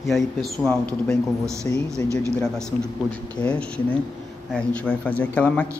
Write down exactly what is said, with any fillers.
E aí pessoal, tudo bem com vocês? É dia de gravação de podcast, né? Aí a gente vai fazer aquela maquiagem.